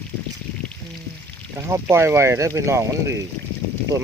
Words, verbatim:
ถ้าเขาปล่อยไว้ได้พี่น้องมันดื้อต้น